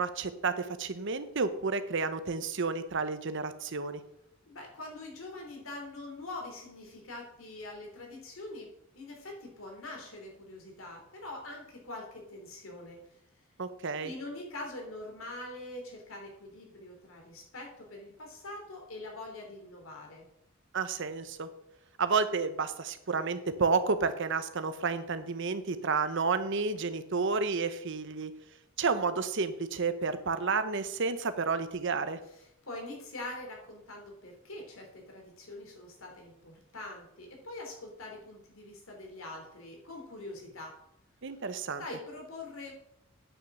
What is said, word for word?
accettate facilmente oppure creano tensioni tra le generazioni? Beh, quando i giovani danno nuovi significati alle tradizioni, in effetti può nascere curiosità, però anche qualche tensione. Ok, In ogni caso è normale cercare equilibrio tra rispetto per il passato e la voglia di innovare. ha senso. A volte basta sicuramente poco perché nascano fraintendimenti tra nonni, genitori e figli. C'è un modo semplice per parlarne senza però litigare? Puoi iniziare raccontando perché certe tradizioni sono state importanti e poi ascoltare i punti di vista degli altri con curiosità. Interessante. Sai, proporre